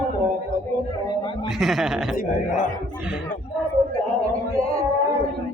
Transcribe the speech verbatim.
สิบโมงแล้ว